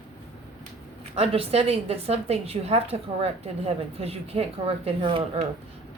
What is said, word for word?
understanding that some things you have to correct in heaven because you can't correct it here on earth.